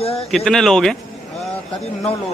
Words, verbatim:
कितने लोग हैं? करीब नौ लोग।